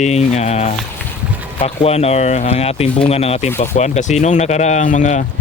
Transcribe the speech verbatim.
uh, pakwan or ang ating bunga ng ating pakwan, kasi nung nakaraang mga